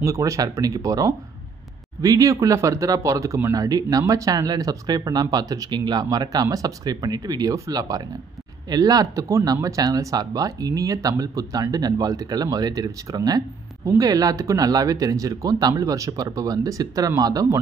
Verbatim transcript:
உங்கள் கூட ஷேர் பண்ணிக்க போகிறோம். வீடியோக்குள்ளே ஃபர்தராக போகிறதுக்கு முன்னாடி நம்ம சேனலை சப்ஸ்கிரைப் பண்ணாமல் பார்த்துருக்கீங்களா? மறக்காமல் சப்ஸ்கிரைப் பண்ணிவிட்டு வீடியோவை ஃபுல்லாக பாருங்கள். எல்லாத்துக்கும் நம்ம சேனல் சார்பாக இனிய தமிழ் புத்தாண்டு நல்வாழ்த்துக்களை முதலே தெரிவிச்சுக்கிறோங்க. உங்கள் எல்லாத்துக்கும் நல்லாவே தெரிஞ்சிருக்கும், தமிழ் வருஷ பிறப்பு வந்து சித்திரை மாதம்